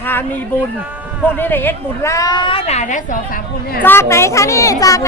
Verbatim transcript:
ทางมีบุญพวกนี้เลยเอ็ดบุญล้านหลายนะสองสามคนเนี่ยจากไหนคะนี่จากไหน